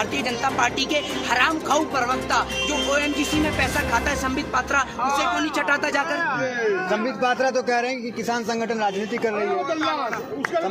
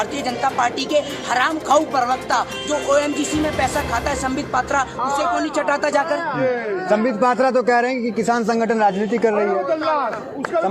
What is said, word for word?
Bharatiya Janata party के हराम खाऊ प्रवक्ता जो ओएनजीसी में पैसा खाता है संबित पात्रा, उसे क्यों नहीं चटाता जाकर? संबित पात्रा तो कह रहे हैं कि किसान संगठन राजनीति कर रही है।